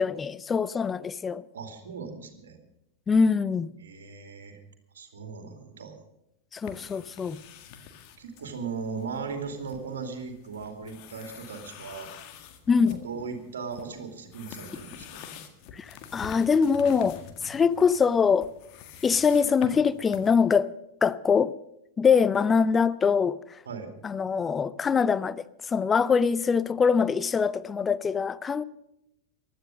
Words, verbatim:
ように、そうそうなんですよ。うん。そうそうそう。うん。ああ、でも、それこそ、一緒にそのフィリピンのが学校で学んだ後、あの、カナダまで、そのワーホリするところまで一緒だった友達が、